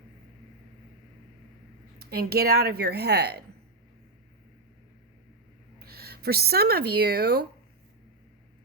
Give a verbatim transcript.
and get out of your head. For some of you,